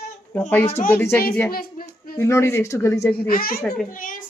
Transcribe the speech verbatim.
ಯಪ್ಪ ಎಷ್ಟು ಗಲೀಜಾಗಿದೆಯಾ. ಇಲ್ಲಿ ನೋಡಿ ಇದು ಎಷ್ಟು ಗಲೀಜಾಗಿದೆ, ಎಷ್ಟು ಪ್ಯಾಕೆಟ್